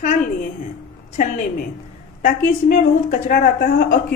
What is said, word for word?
छान लिए हैं छलनी में, ताकि इसमें बहुत कचरा रहता है और